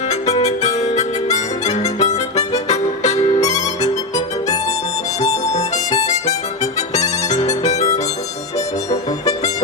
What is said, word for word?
(no speech)